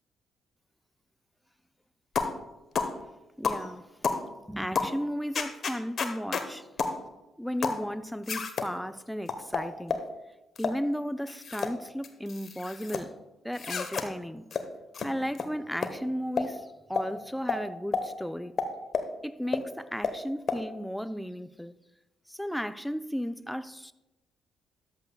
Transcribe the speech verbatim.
Yeah, action movies are fun to watch when you want something fast and exciting. Even though the stunts look impossible, they're entertaining. I like when action movies also have a good story. It makes the action feel more meaningful. Some action scenes are